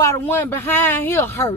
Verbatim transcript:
By the one behind here hurt.